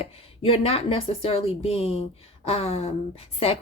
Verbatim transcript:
You're not necessarily being um, sacrificed.